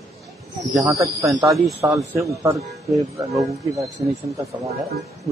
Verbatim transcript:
जहां तक पैंतालीस साल से ऊपर के लोगों की वैक्सीनेशन का सवाल है,